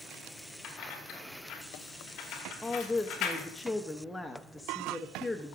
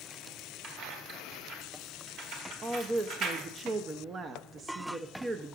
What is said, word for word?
All this made the children laugh to see what appeared to be